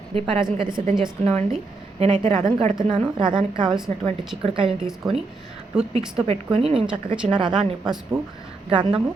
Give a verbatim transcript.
దీపారాజనకి అయితే సిద్ధం చేసుకున్నామండి. నేనైతే రథం కడుతున్నాను. రథానికి కావాల్సినటువంటి చిక్కుడుకాయలను తీసుకొని టూత్ పిక్స్తో పెట్టుకొని నేను చక్కగా చిన్న రథాన్ని పసుపు, గంధము,